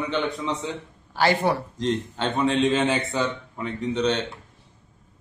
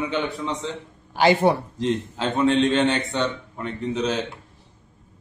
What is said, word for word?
collection আছে iPhone জি iPhone eleven x আর অনেক দিন ধরে